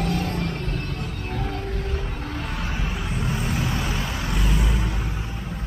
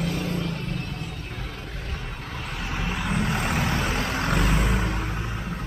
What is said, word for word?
(no speech)